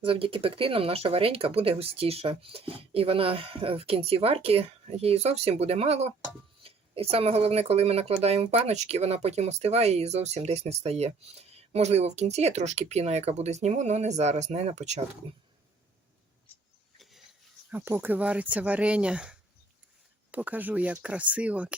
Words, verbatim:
завдяки пектинам наша варенька буде густіша. І вона в кінці варки, її зовсім буде мало. І саме головне, коли ми накладаємо в баночки, вона потім остиває і зовсім десь не стає. Можливо, в кінці я трошки піна, яка буде, зніму, але не зараз, не на початку. А поки вариться варення, покажу, як красиво,